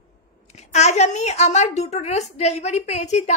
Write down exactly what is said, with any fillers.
আজ আমি আমার দুটো ড্রেস ডেলিভারি পেয়েছি।